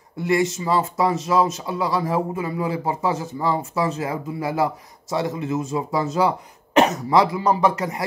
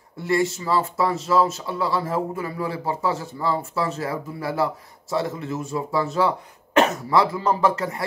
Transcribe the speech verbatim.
اللي عشت معاهم في طنجة، وان شاء الله غنهودو نعملو ريبورتاجات معاهم في طنجة يعاودو لنا على التاريخ اللي دوزوه في طنجة. من هذا المنبر كنحيي